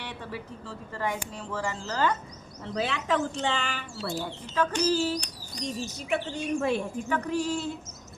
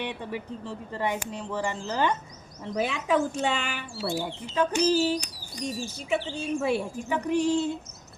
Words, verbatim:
तब्येत ठीक नव्हती तर राईसने वर आणलं आणि भैया आता उठला. भैयाची तक्री, दीदीची तक्री, भैयाची तक्री.